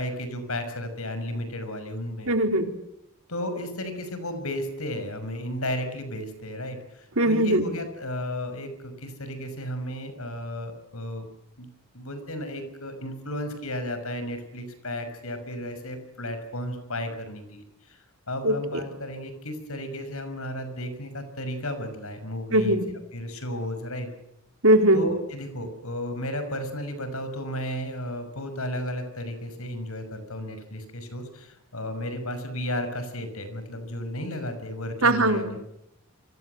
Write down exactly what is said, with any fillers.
के जो पैक्स रहते हैं अनलिमिटेड वाले उनमें। हुँ, हुँ, हुँ। तो इस तरीके से वो बेचते हैं हमें, इनडायरेक्टली बेचते हैं, राइट? हुँ, तो हुँ, ये हो हुँ। गया अ, एक किस तरीके से हमें अ अ, बोलते हैं ना, एक इन्फ्लुएंस किया जाता है नेटफ्लिक्स पैक्स या फिर ऐसे प्लेटफ़ॉर्म्स बाय करने के लिए। अब हम ओके। बात करेंगे किस तरीके से हमारा देखने का तरीका बदला है हुँ, मूवीज़ या हुँ। फिर शोज़, राइट? हुँ, तो हुँ। ये देखो अ, मेरा पर्सनली बताऊँ तो मैं अ, बहुत अलग-अलग तरीके से एन्जॉय करता हूँ नेटफ्लिक्स के शोज़। अ, मेरे पास वीआर का सेट है, मतलब जो नहीं लगाते हाँ, वर्चुअल हाँ। रियलिटी।